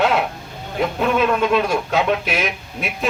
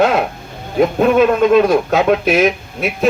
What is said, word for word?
ఎప్పుడు కూడా ఉండకూడదు. కాబట్టి నిత్య